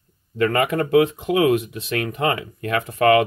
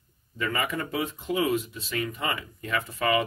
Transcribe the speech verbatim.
they're not going to both close at the same time. You have to follow